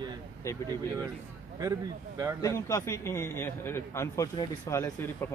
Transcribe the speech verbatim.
फिर भी बैड, लेकिन काफ़ी अनफॉर्चुनेट इस हवाले से